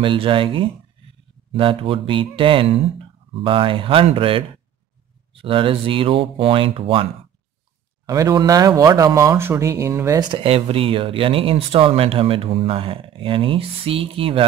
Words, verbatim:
मिल जाएगी, that would be ten by one hundred, so that is zero point one. हमें ढूंढना है what amount should he invest every year, यानी installment हमें ढूंढना है, यानी C की